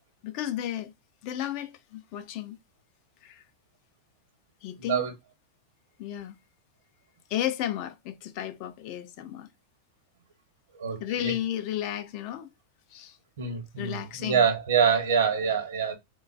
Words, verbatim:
because they they love it watching eating. Love it. Yeah, A S M R. It's a type of A S M R. Okay. Really relax, you know, Mm, mm. relaxing. Yeah, yeah, yeah, yeah, yeah.